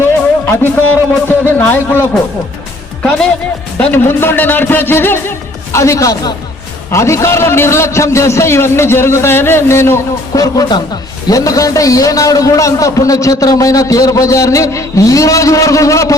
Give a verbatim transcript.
అధికారం వచ్చేది నాయకులకు, కానీ దాన్ని ముందుండి నడిపించేది అధికారులు. అధికారులు నిర్లక్ష్యం చేస్తే ఇవన్నీ జరుగుతాయని నేను కోరుకుంటాను. ఎందుకంటే ఏనాడు కూడా అంత పుణ్యక్షేత్రమైన తేరు బజార్ని ఈ రోజు వరకు కూడా